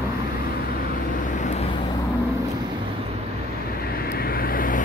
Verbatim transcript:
(no speech)